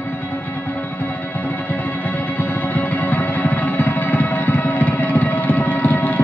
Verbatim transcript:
(no speech)